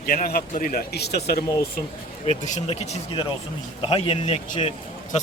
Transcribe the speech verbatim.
genel hatlarıyla iç tasarımı olsun ve dışındaki çizgiler olsun daha yenilikçi